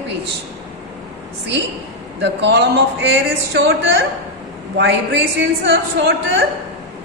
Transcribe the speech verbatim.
pitch. See, the column of air is shorter, vibrations are shorter,